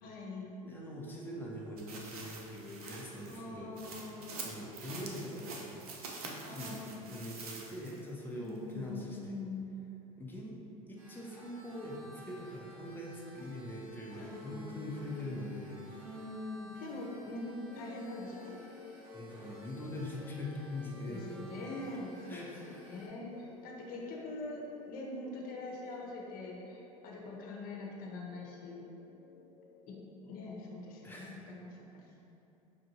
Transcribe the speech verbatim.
はい。で、あの、自然な日本になってる時にやってたんですけど、あの、日本語とかですね、うん、勉強して、じゃあそれを手直しして、現一応さんこつけたから考えやすくいいねっていうのを本当に書いてるので、でも、ね、大変なんですか？運動でもさっき言ったんですけど。ですよね。そうですよね。だって結局、原文と照らし合わせて、あれこれ考えなくちゃなんないし、い、ねえ、そうですよね。わかります、わかります。